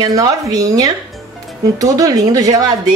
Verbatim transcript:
Novinha, com tudo lindo, geladeira.